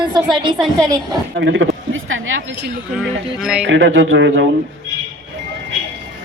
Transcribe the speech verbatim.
society संचालित क्रीडा जो जवळ जाऊन